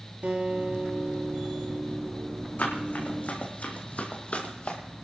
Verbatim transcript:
(no speech)